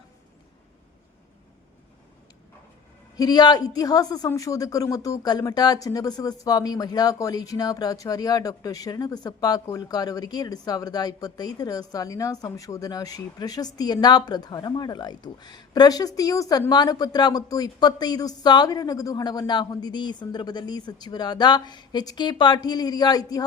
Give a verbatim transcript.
ಹಿರಿಯ ಇತಿಹಾಸ ಸಂಶೋಧಕರು ಮತ್ತು ಕಲ್ಮಠ ಚನ್ನಬಸವಸ್ವಾಮಿ ಮಹಿಳಾ ಕಾಲೇಜಿನ ಪ್ರಾಚಾರ್ಯ ಡಾಕ್ಟರ್ ಶರಣಬಸಪ್ಪ ಕೋಲ್ಕಾರ್ ಅವರಿಗೆ ಎರಡು ಸಾವಿರದ ಇಪ್ಪತ್ತೈದರ ಸಾಲಿನ ಸಂಶೋಧನಾ ಶ್ರೀ ಪ್ರಶಸ್ತಿಯನ್ನ ಪ್ರದಾನ ಮಾಡಲಾಯಿತು. ಪ್ರಶಸ್ತಿಯು ಸನ್ಮಾನ ಪತ್ರ ಮತ್ತು ಇಪ್ಪತ್ತೈದು ಸಾವಿರ ನಗದು ಹಣವನ್ನ ಹೊಂದಿದೆ. ಈ ಸಂದರ್ಭದಲ್ಲಿ ಸಚಿವರಾದ ಎಚ್ ಕೆ ಪಾಟೀಲ್, ಹಿರಿಯ ಇತಿಹಾಸ